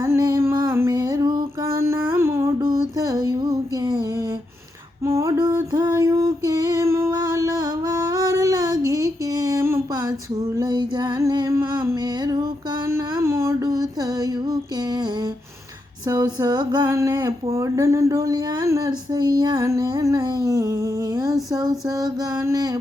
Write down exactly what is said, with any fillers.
આનેમાં મેરું કાના મોડું થયું કે મોડું થયું કેમ વાલા વાર લાગી કેમ પાછું લઈ જાને માં મેરું કાના મોડું થયું કે સૌ સગાને પોડન ડોલ્યા નરસૈયાને નહીં સૌ સગાને